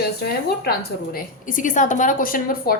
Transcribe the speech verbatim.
जो है वो ट्रांसफर हो रहे हैं। इसी के साथ हमारा क्वेश्चन नंबर फोर्टी